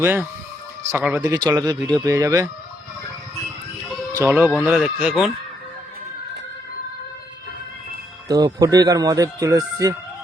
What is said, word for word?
সকালবেলা দিকে চলে আসবে, ভিডিও পেয়ে যাবে। চলো বন্ধুরা দেখতে থাকুন। তো ফটিক আর মহাদেব চলে এসেছি।